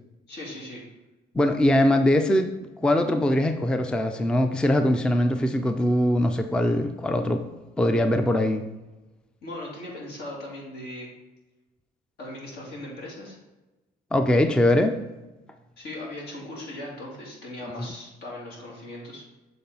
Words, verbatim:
Sí, sí, sí. Bueno, y además de ese, ¿cuál otro podrías escoger? O sea, si no quisieras acondicionamiento físico, tú no sé cuál, cuál otro podrías ver por ahí. Bueno, tenía pensado también de administración de empresas. Ok, chévere. Sí, había hecho un curso ya, entonces tenía más también los conocimientos.